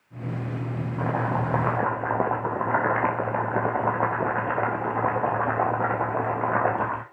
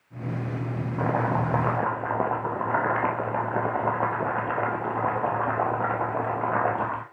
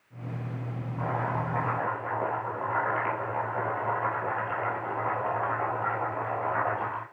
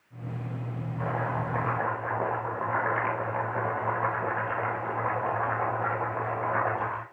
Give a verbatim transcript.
(no speech)